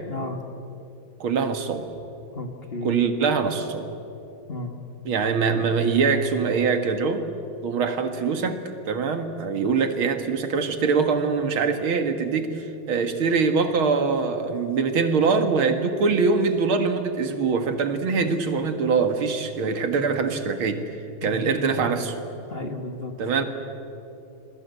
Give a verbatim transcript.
اه. كلها نصاب. اوكي. كلها نصاب. اه. يعني ما, ما ما اياك ثم اياك يا جو تقوم رايح حاطط فلوسك تمام، يقول لك ايه هات فلوسك يا باشا اشتري باقه من مش عارف ايه اللي بتديك، آه، اشتري باقه ب ميتين دولار وهيدوك كل يوم مية دولار لمده اسبوع، فانت ال ميتين هيدوك سبعمية دولار، مفيش الحد ده ما اتحدش اشتراكيه، كان القرد نفع نفسه. ايوه بالظبط. تمام.